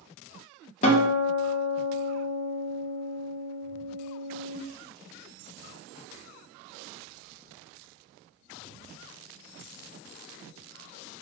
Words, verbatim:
(no speech)